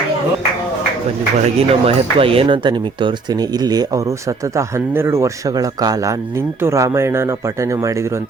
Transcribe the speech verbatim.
ಬನ್ನಿ ಹೊರಗಿನ ಮಹತ್ವ ಏನು ಅಂತ ನಿಮಗೆ ತೋರಿಸ್ತೀನಿ. ಇಲ್ಲಿ ಅವರು ಸತತ ಹನ್ನೆರಡು ವರ್ಷಗಳ ಕಾಲ ನಿಂತು ರಾಮಾಯಣನ ಪಠನೆ ಮಾಡಿದರು ಅಂತ